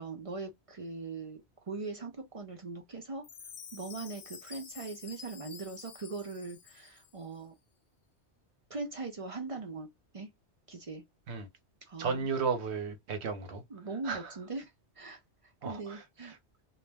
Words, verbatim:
어 너의 그 고유의 상표권을 등록해서 너만의 그 프랜차이즈 회사를 만들어서 그거를 어 프랜차이즈화 한다는 거네. 그지? 음, 전 아, 유럽을 배경으로. 너무 멋진데? 어, 근데